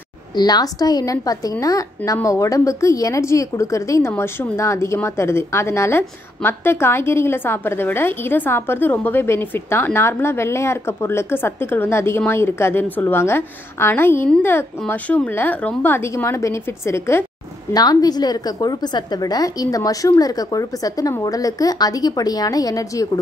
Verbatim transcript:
லாஸ்ட்டாக என்னன்னு பார்த்தீங்கன்னா நம்ம உடம்புக்கு எனர்ஜியை கொடுக்கறதே இந்த மஷ்ரூம் தான் அதிகமாக தருது. அதனால் மற்ற காய்கறிகளை சாப்பிட்றத விட இதை சாப்பிட்றது ரொம்பவே பெனிஃபிட் தான். நார்மலாக வெள்ளையாக இருக்க பொருளுக்கு சத்துக்கள் வந்து அதிகமாக இருக்காதுன்னு சொல்லுவாங்க. ஆனால் இந்த மஷ்ரூமில் ரொம்ப அதிகமான பெனிஃபிட்ஸ் இருக்குது. நான்வெஜ்ஜில் இருக்க கொழுப்பு சத்தை விட இந்த மஷ்ரூமில் இருக்க கொழுப்பு சத்து நம்ம உடலுக்கு அதிகப்படியான எனர்ஜியை கொடுக்கும்.